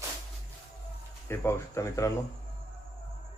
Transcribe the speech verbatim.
हे पाहू शकता मित्रांनो,